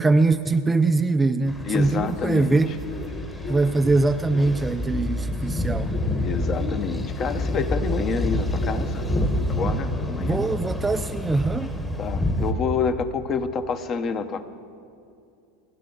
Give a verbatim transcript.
caminhos imprevisíveis, né? Você não tem como prever Exatamente. o que vai fazer exatamente a inteligência artificial. Exatamente. Cara, você vai estar de manhã aí na tua casa? Agora? Amanhã? Vou votar sim, aham. Tá. Eu vou, daqui a pouco eu vou estar passando aí na tua